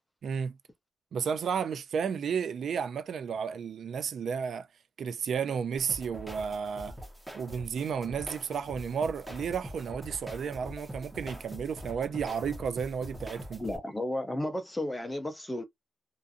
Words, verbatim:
امم بس انا بصراحه مش فاهم ليه ليه عامه اللي- الناس اللي هي كريستيانو وميسي و... وبنزيما والناس دي بصراحه ونيمار ليه راحوا نوادي سعوديه مع رغم انهم كان ممكن يكملوا في نوادي عريقه زي النوادي بتاعتهم. لا، هو هم بصوا يعني بصوا